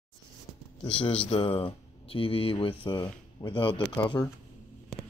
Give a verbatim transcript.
This is the T V with uh, without the cover.